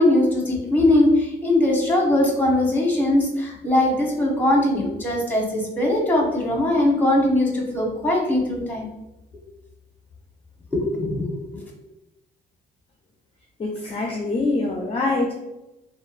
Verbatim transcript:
Used to seek meaning in their struggles, conversations like this will continue, just as the spirit of the Ramayana continues to flow quietly through time. Exactly, you're right.